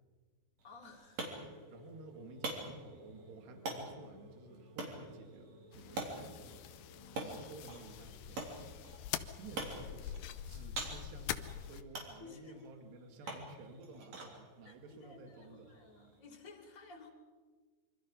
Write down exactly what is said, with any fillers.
哦。然后呢，我们已经我我还排出来，就是后面几个。纸箱，所以我把面包里面的香料全部都拿拿一个塑料袋装着。你这也太好。